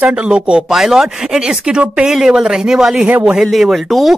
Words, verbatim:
Loco pilot, and इसकी जो पे लेवल रहने वाली है वो है लेवल टू।